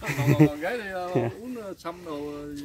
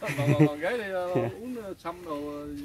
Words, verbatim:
Còn, còn, còn cái này uống xăm đồ